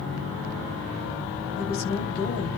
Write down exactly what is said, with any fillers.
It was not going.